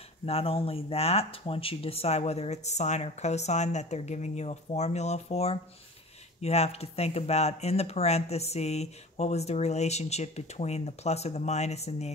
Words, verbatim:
Not only that, once you decide whether it's sine or cosine that they're giving you a formula for, you have to think about in the parenthesis, what was the relationship between the plus or the minus and the